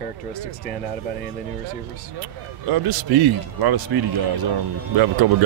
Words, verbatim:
characteristics stand out about any of the new receivers? Uh, just speed. A lot of speedy guys. Um, we have a couple of guys